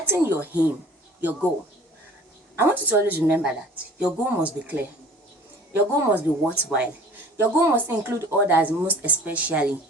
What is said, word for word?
Setting your aim, your goal. I want you to always remember that your goal must be clear. Your goal must be worthwhile. Your goal must include others, most especially